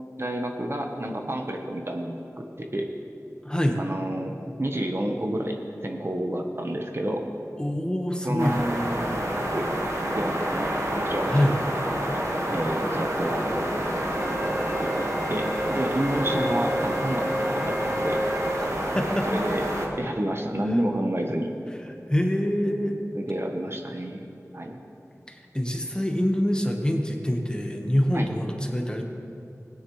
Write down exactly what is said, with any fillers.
大学がなんかパンフレットみたいなのを作ってて、はい。あの、にじゅうよんこぐらい専攻があったんですけど、おお、すそのごい。中で、よんこのうちは、はい。えー、その後半をで、で、インボイシンは、あ、こんなのかなって、それで選びました。何にも考えずに。へえ。それで選びましたね。はい。え、実際インドネシア現地行ってみて、日本となんかはい。違いってあり